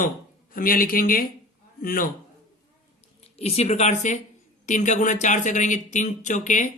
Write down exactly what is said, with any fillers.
हम यह लिखेंगे नौ। इसी प्रकार से तीन का गुणा चार से करेंगे, तीन चौके